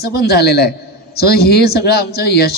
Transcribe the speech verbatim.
पण झालेलं आहे. सो हे सगळं आमचं यश